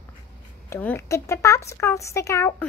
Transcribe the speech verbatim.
Don't get the popsicle stick out.